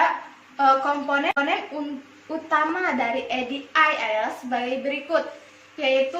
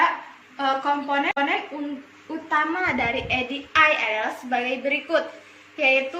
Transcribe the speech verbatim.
komponen utama dari A D I adalah sebagai berikut, yaitu